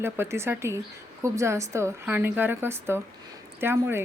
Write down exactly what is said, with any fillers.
आपल्या पतीसाठी खूप जास्त हानिकारक असतं. त्यामुळे